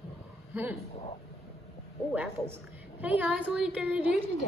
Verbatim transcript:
Hmm. Oh, apples. Hey guys, what are you gonna do today?